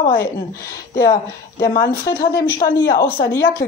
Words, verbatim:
arbeiten. Der, der Manfred hat dem Stani ja auch seine Jacke